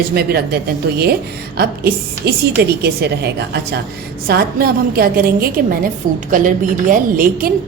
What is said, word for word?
में भी रख देते हैं। तो ये अब इस इसी तरीके से रहेगा। अच्छा, साथ में अब हम क्या करेंगे कि मैंने फूड कलर भी लिया है, लेकिन